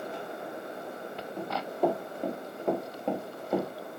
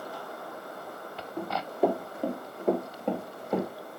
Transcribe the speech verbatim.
(no speech)